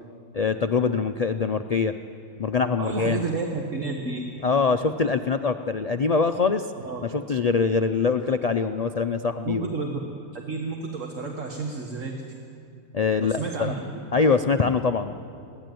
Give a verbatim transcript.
التجربه الدنماركيه، مرجان احمد مرجان. اه شفت الالفينات اكتر، القديمه بقى خالص ما شفتش غير غير اللي قلت لك عليهم، اللي هو سلام يا صاحبي. ممكن تبقى اكيد ممكن تبقى اتفرجت على شمس الزناتي. آه لا سمعت عنه. ايوه سمعت عنه طبعا.